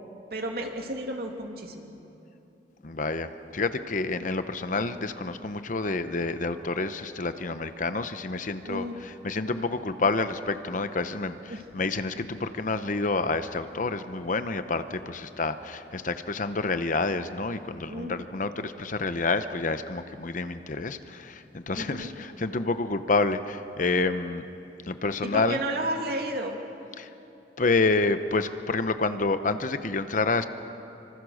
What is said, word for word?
pero me- ese libro me gustó muchísimo. Vaya, fíjate que en, en lo personal desconozco mucho de, de- de autores este, latinoamericanos y sí me siento, Mm, me siento un poco culpable al respecto, ¿no? De que a veces me, me dicen, es que tú, ¿por qué no has leído a este autor? Es muy bueno y aparte pues está, está expresando realidades, ¿no? Y cuando un, mm, un autor expresa realidades pues ya es como que muy de mi interés. Entonces ujú. siento un poco culpable. Em, en lo ¿Y por qué no personal, los has leído? pues, pues, por ejemplo, cuando antes de que yo entrara